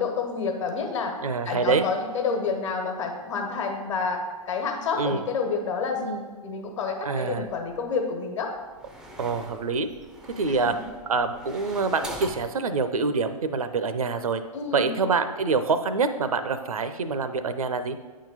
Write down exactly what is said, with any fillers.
độ công việc và biết là À, ảnh hay đó có đấy. những cái đầu việc nào mà phải hoàn thành và cái hạn chót của những cái Ừm. đầu việc đó là gì, thì mình cũng có cái cách này để mình À. quản lý công việc của mình đó. Ồ, hợp lý. Thế thì, à, à, cũng ơ, bạn cũng chia sẻ rất là nhiều cái ưu điểm khi mà làm việc ở nhà rồi. Vậy theo Ừm. bạn cái điều khó khăn nhất mà bạn gặp phải khi mà làm việc ở nhà là gì?